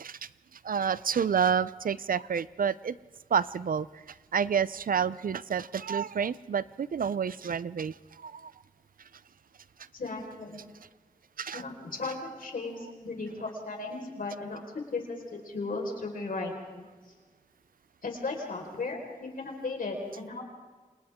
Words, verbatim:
Uh, to love takes effort, but it's possible. I guess childhood set the blueprint, but we can always renovate. Exactly. Um, childhood shapes the default settings, but it also gives us the tools to rewrite things. It's like software, you can update it and